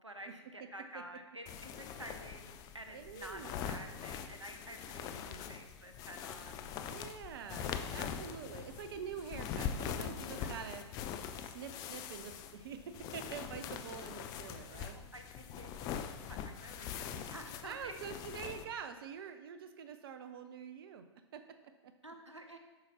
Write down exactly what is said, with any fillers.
but I should get back on. It's super exciting, and it's not embarrassing, and I, I really face this head on. Yeah, absolutely. It's like a new haircut. You just gotta snip, snip, and just bite the bullet and just do it, right? I think it's oh, so there you go. So you're you're just gonna start a whole new you.